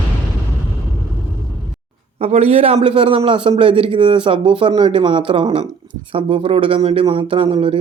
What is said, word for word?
അപ്പോൾ ഈ ഒരു ആംപ്ലിഫയർ നമ്മൾ അസംബിൾ ചെയ്തിരിക്കുന്നത് സബ് വൂഫറിന് വേണ്ടി മാത്രമാണ്, സബ് വൂഫർ കൊടുക്കാൻ വേണ്ടി മാത്രമാണെന്നുള്ളൊരു